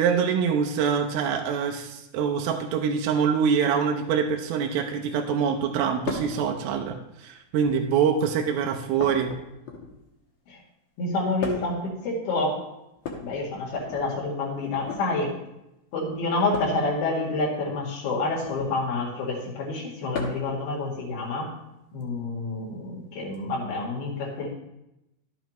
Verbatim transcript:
Vedendo le news, cioè, eh, s- ho saputo che diciamo lui era una di quelle persone che ha criticato molto Trump sui social. Quindi, boh, cos'è che verrà fuori? Mi sono vista un pezzetto, beh, io sono certa da sono in bambina, sai, oddio, una volta c'era il David Letterman Show, adesso lo fa un altro che è simpaticissimo, che non mi ricordo mai come si chiama, mm, che vabbè, è un intrattenimento